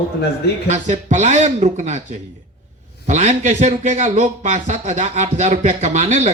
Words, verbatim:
नजदीक है से पलायन रुकना चाहिए। पलायन कैसे रुकेगा? लोग पाँच सात हजार आठ हजार रुपया कमाने लगे